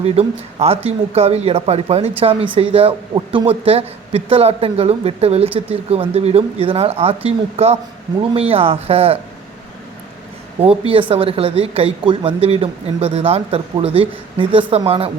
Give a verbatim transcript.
விடும். அதிமுகவில் எடப்பாடி பழனிசாமி செய்த ஒட்டுமொத்த பித்தலாட்டங்களும் வெட்ட வெளிச்சத்திற்கு வந்துவிடும். இதனால் அதிமுக முழுமையாக ஓபிஎஸ் அவர்களது கைக்குள் வந்துவிடும் என்பதுதான் தற்பொழுது நிதர்சனமான